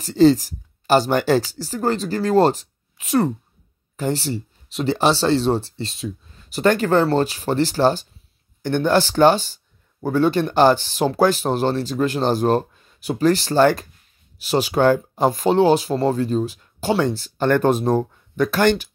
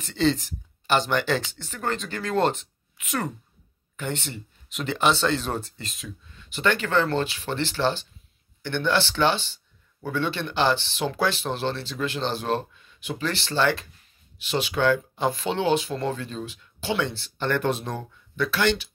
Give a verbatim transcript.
eight as my x. It's still going to give me what? two. Can you see? So the answer is what? Is two. So thank you very much for this class. In the next class, we'll be looking at some questions on integration as well. So please like, subscribe, and follow us for more videos. Comment and let us know the kind